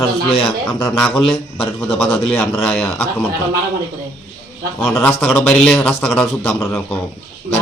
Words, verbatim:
আমরা না করলে বাড়ির মধ্যে বাধা দিলে আমরা আক্রমণ করি রাস্তাঘাটও বাইরে রাস্তাঘাট শুদ্ধ আমরা